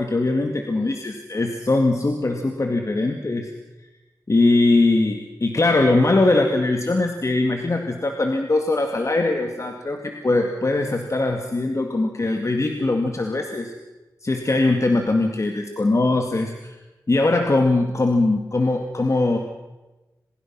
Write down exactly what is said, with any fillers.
que obviamente, como dices, es, son súper, súper diferentes. Y, y claro, lo malo de la televisión es que imagínate estar también dos horas al aire, o sea, creo que puede, puedes estar haciendo como que el ridículo muchas veces, si es que hay un tema también que desconoces. Y ahora con, con- como, como